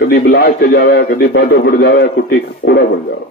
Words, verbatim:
कदी बलाश ते जावे, कदी बाटो पड़ जावे, कुट्टी कूड़ा पड़ जावे।